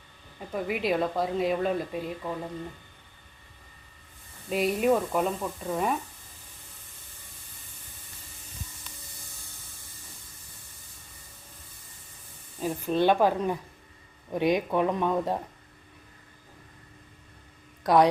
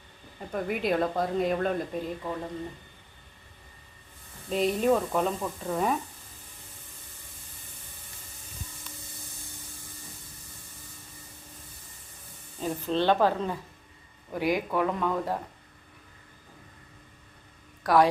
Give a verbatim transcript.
இப்போ வீடியோவில் பாருங்கள் எவ்வளோ இல்லை பெரிய கோலம்னு. டெய்லி ஒரு கோலம் போட்டுருவேன். இது ஃபுல்லாக பாருங்கள் ஒரே கோலமாகுதா காய